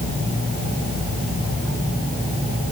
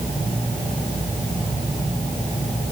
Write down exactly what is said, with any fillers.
(no speech)